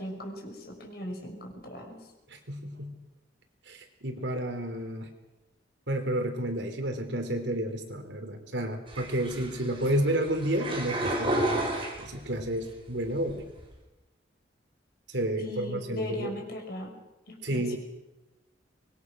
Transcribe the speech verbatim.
Hay con sus opiniones encontradas. Y para, bueno, pero recomendadísima esa clase de teoría del Estado, la verdad. O sea, para que si, si la puedes ver algún día, esa clase es buena, o se ve Sí, información muy debería buena. meterla el próximo. Sí,